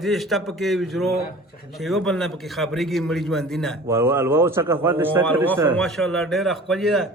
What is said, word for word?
está porque yo llegó para la porque Jabrigi Marijuandina. O algo saca Juan de esta. O algo, mashallah, de la escuela.